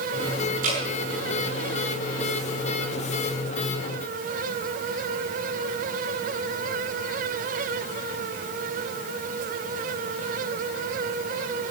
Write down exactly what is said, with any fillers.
(no speech)